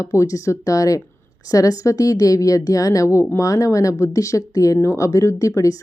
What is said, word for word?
ಪೂಜಿಸುತ್ತಾರೆ. ಸರಸ್ವತೀ ದೇವಿಯ ಧ್ಯಾನವು ಮಾನವನ ಬುದ್ಧಿಶಕ್ತಿಯನ್ನು ಅಭಿವೃದ್ಧಿಪಡಿಸುತ್ತದೆ.